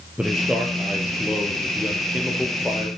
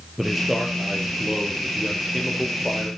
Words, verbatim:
but his dark eyes glowed with the untamable fire